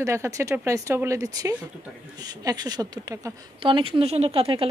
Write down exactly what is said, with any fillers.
দেখাচ্ছে, এটার প্রাইসটাও বলে দিচ্ছি একশো সত্তর টাকা। তো অনেক সুন্দর সুন্দর কাঁথা